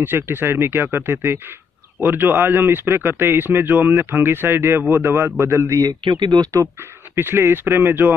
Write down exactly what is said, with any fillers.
Insecticide में क्या करते थे, और जो आज हम स्प्रे करते हैं इसमें जो हमने फंगिसाइड है वो दवा बदल दी है। क्योंकि दोस्तों पिछले स्प्रे में जो